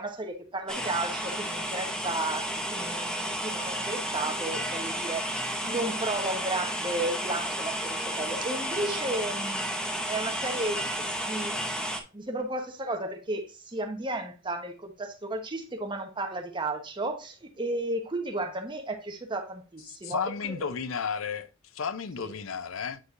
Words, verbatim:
una storia che parla di calcio, che mi interessa, che mi è interessato, voglio dire, non prova un grande slancio verso questa cosa. E invece è una serie che mi sembra un po' la stessa cosa, perché si ambienta nel contesto calcistico ma non parla di calcio, e quindi guarda, a me è piaciuta tantissimo. Fammi indovinare, fammi indovinare, eh?